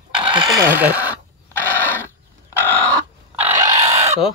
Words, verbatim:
Ito na agad. So,